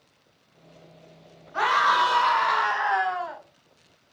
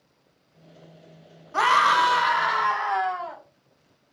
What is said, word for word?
(no speech)